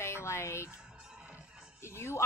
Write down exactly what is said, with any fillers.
say, like, you